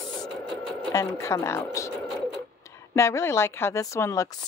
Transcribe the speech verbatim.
and come out. Now I really like how this one looks